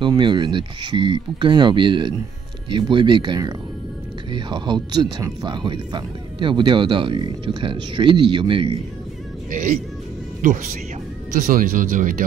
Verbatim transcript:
都没有人的区域，不干扰别人，也不会被干扰，可以好好正常发挥的范围。钓不钓得到鱼，就看水里有没有鱼。哎、欸，落水呀！这时候你说这位钓。